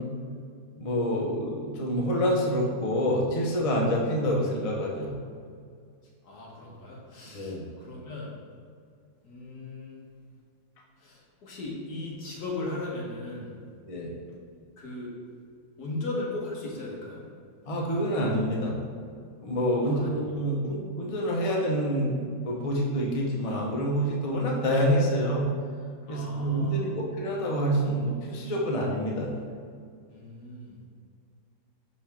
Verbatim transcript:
뭐 좀 혼란스럽고 질서가 안 잡힌다고 생각하죠. 네. 네. 아 그건 아닙니다. 뭐 운전 운 운전을 해야 되는 뭐 보직도 있겠지만 그런 보직도 워낙 다양해서요. 그래서 뭐 운전이 꼭 필요하다고 할 수는 필수 조건 아닙니다.